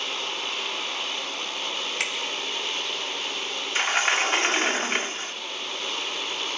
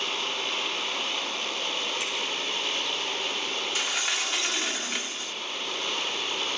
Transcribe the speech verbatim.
(no speech)